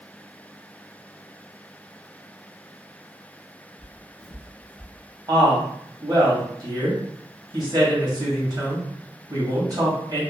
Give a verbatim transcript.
Ah, well, dear, he said in a soothing tone, we won't talk any